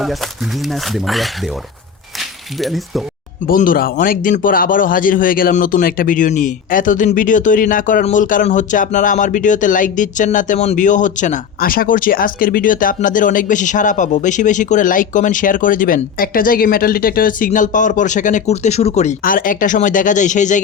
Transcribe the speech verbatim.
llenas de monedas de oro. Vean esto. বন্ধুরা অনেকদিন পর আবারও হাজির হয়ে গেলাম নতুন একটা ভিডিও নিয়ে। এতদিন ভিডিও তৈরি না করার মূল কারণ হচ্ছে আপনারা আমার ভিডিওতে লাইক দিচ্ছেন না, তেমন ভিউ হচ্ছে না। আশা করছি আজকের ভিডিওতে আপনাদের অনেক বেশি সাড়া পাবো। বেশি বেশি করে লাইক কমেন্ট শেয়ার করে দিবেন। একটা জায়গায় মেটাল ডিটেক্টরের সিগন্যাল পাওয়ার পর সেখানে কুড়তে শুরু করি, আর একটা সময় দেখা যায় সেই জায়গায়